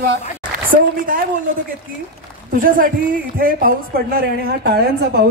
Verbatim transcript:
so मी काय बोललो होतो केतकी, तुझ्यासाठी इथे पाऊस पडणार आहे आणि हा टाळ्यांचा पाऊस